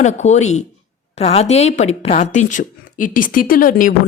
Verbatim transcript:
కోరి ప్రాధేయపడి ప్రార్థించు. ఇట్టి స్థితిలో నీవు